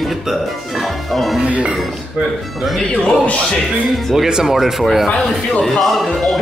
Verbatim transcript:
Get the. Oh, let me get yours. Wait, do I need yours? Oh shit! We'll get some ordered for you. I finally feel a part of the old.